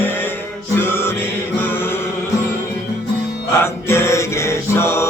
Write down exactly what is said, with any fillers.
주님은 함께 계셔